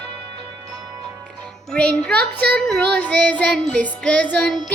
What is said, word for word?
Raindrops on roses and whiskers on